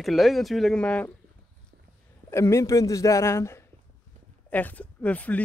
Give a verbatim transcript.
Leuk natuurlijk, maar een minpunt is daaraan echt, we verliezen.